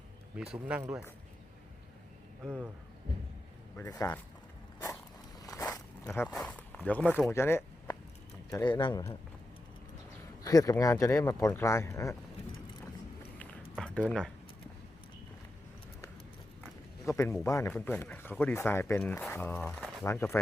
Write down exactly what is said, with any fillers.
มีซุ้มนั่งด้วยเออบรรยากาศนะครับเดี๋ยวก็มาส่งจาเนะจาเนะนั่งฮะเครียดกับงานจาเนะมาผ่อนคลายฮะเดินหน่อยนี่ก็เป็นหมู่บ้านนะเพื่อนๆเขาก็ดีไซน์เป็นร้านกาแฟ